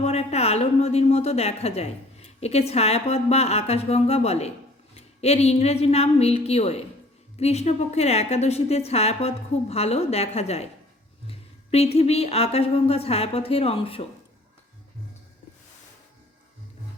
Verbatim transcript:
বড় একটা আলোর নদীর মতো দেখা যায়। একে ছায়াপথ বা আকাশগঙ্গা বলে। এর ইংরেজি নাম মিল্কি ওয়ে। কৃষ্ণপক্ষের একাদশীতে ছায়াপথ খুব ভালো দেখা যায়। পৃথিবী আকাশগঙ্গা ছায়াপথের অংশ।